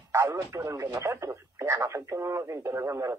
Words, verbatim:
Algo por el de nosotros. Y a nosotros nos interesa ver